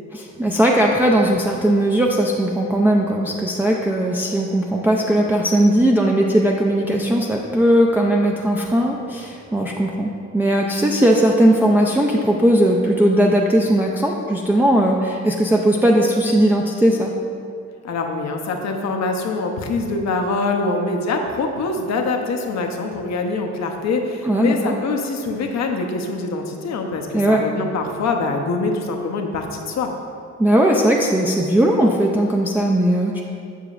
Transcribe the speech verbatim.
Mais c'est vrai qu'après, dans une certaine mesure, ça se comprend quand même, quoi. Parce que c'est vrai que si on comprend pas ce que la personne dit, dans les métiers de la communication, ça peut quand même être un frein. Bon, je comprends. Mais euh, tu sais, s'il y a certaines formations qui proposent euh, plutôt d'adapter son accent, justement, euh, est-ce que ça pose pas des soucis d'identité, ça? Alors oui, hein, certaines formations en prise de parole ou en médias proposent d'adapter son accent pour gagner en clarté, Ouais, mais ça d'accord. peut aussi soulever quand même des questions d'identité, hein, parce que Et ça ouais. revient parfois bah, à gommer tout simplement une partie de soi. Bah ouais, c'est vrai que c'est c'est violent en fait, hein, comme ça, mais euh,